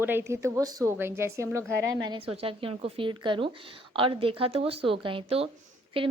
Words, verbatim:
हो रही थी तो वो सो गई। जैसे हम लोग घर आए मैंने सोचा कि उनको फीड करूं और देखा तो वो सो गए। तो फिर